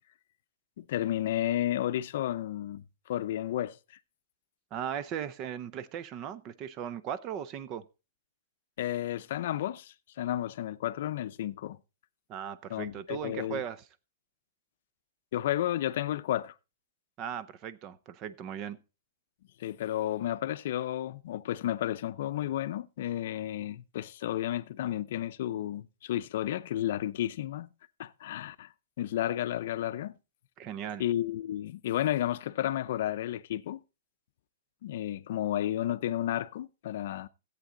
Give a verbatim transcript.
Terminé Horizon Forbidden West. Ah, ese es en PlayStation, ¿no? ¿PlayStation cuatro o cinco? Eh, está en ambos, está en ambos, en el cuatro y en el cinco. Ah, perfecto. ¿Tú en qué Entonces, juegas? yo juego, yo tengo el cuatro. Ah, perfecto, perfecto, muy bien. Sí, pero me ha parecido, o pues me pareció un juego muy bueno. Eh, pues obviamente también tiene su, su historia, que es larguísima. Es larga, larga, larga. Genial. Y, y bueno, digamos que para mejorar el equipo, eh, como ahí uno tiene un arco para,